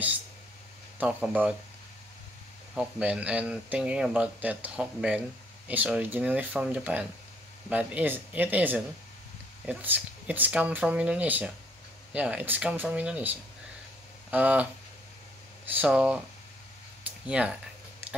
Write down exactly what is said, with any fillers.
talk about Hokben, and thinking about that Hokben is originally from Japan, but is it isn't. It's it's come from Indonesia. Yeah, it's come from Indonesia. Uh, so yeah,